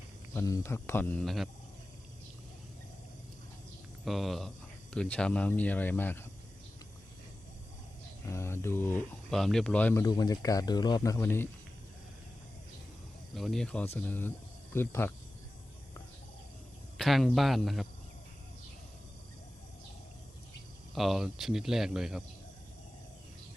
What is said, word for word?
วันพักผ่อนนะครับก็ตื่นเช้ามาไม่มีอะไรมากครับดูความเรียบร้อยมาดูบรรยากาศโดยรอบนะครับวันนี้แล้ววันนี้ขอเสนอพืชผักข้างบ้านนะครับเอาชนิดแรกเลยครับ